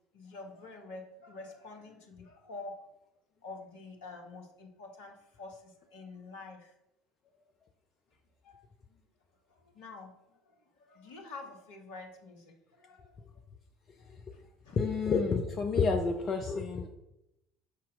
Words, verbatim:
Is your brain re- responding to the core of the uh, most important forces in life? Now, do you have a favorite music? Mm, for me as a person,